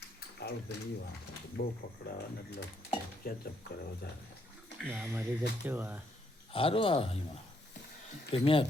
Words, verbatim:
આવું તો નહીં વાંધો, બહુ પકડાવે એટલે કેચઅપ કરે વધારે. આમાં રિઝલ્ટ કેવું? સારું આવે એમાં. કે મેં